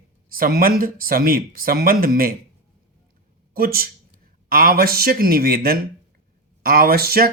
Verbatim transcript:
संबंध समीप, संबंध में कुछ आवश्यक निवेदन, आवश्यक